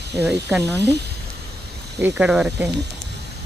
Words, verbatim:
ఇక్కడ నుండి ఇక్కడ వరకైంది.